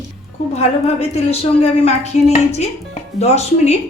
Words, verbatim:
খুব ভালোভাবে তেলের সঙ্গে আমি মাখিয়ে নিয়েছি দশ মিনিট